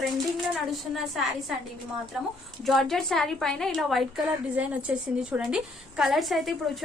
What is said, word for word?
Trending లో నడుస్తున్న శారీస్ అండి ఇవి మాత్రము. జార్జెట్ శారీ పైన ఇలా వైట్ కలర్ డిజైన్ వచ్చేసింది చూడండి. కలర్స్ అయితే ఇప్పుడు